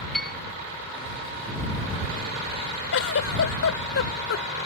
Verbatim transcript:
(no speech)